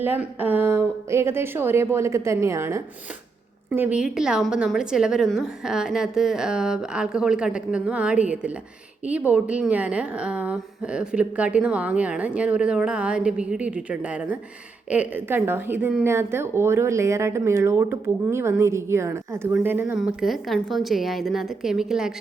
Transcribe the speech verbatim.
എല്ലാം ഏകദേശം ഒരേപോലൊക്കെ തന്നെയാണ്. പിന്നെ വീട്ടിലാവുമ്പോൾ നമ്മൾ ചിലവരൊന്നും അതിനകത്ത് ആൽക്കഹോളിക് കണ്ടക്റ്റൊന്നും ആഡ് ചെയ്യത്തില്ല. ഈ ബോട്ടിൽ ഞാൻ ഫ്ലിപ്കാർട്ടിൽ നിന്ന് വാങ്ങിയാണ്. ഞാൻ ഒരു തവണ ആ എൻ്റെ വീഡിയോ ഇട്ടിട്ടുണ്ടായിരുന്നു. കണ്ടോ, ഇതിനകത്ത് ഓരോ ലെയറായിട്ട് മേളോട്ട് പൊങ്ങി വന്നിരിക്കുകയാണ്. അതുകൊണ്ട് തന്നെ നമുക്ക് കൺഫേം ചെയ്യാം ഇതിനകത്ത് കെമിക്കൽ ആക്ഷൻ